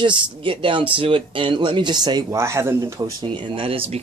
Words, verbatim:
just get down to it, and let me just say why I haven't been posting, and that is because